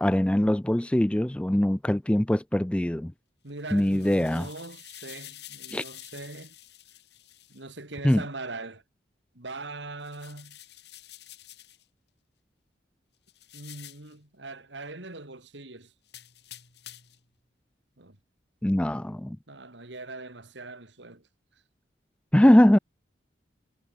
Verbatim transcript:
Arena en los bolsillos o nunca el tiempo es perdido. Mira, Ni idea. no sé, no sé, no sé quién es Hmm, Amaral. Va mm, a- arena en los bolsillos. No, No. no, no, ya era demasiada mi suerte.